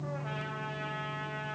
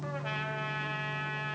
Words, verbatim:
(no speech)